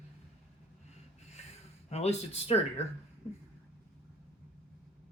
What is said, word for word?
At least it's sturdier.